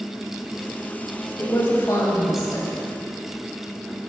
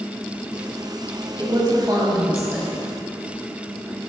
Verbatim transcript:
It was the following study.